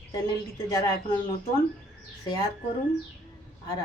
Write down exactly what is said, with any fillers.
চ্যানেলটিতে যারা এখনও নতুন শেয়ার করুন।